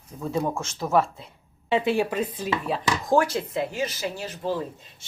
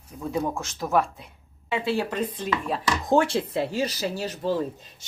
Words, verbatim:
І будемо коштувати. Це є прислів'я. Хочеться гірше, ніж болить.